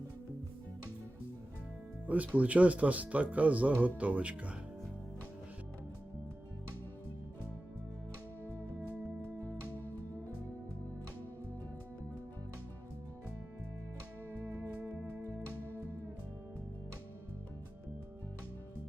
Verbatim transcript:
Ось вийшла у нас така заготовочка.